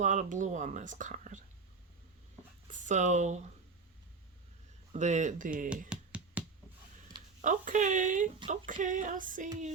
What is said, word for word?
A lot of blue on this card. So the the okay, okay, I see you.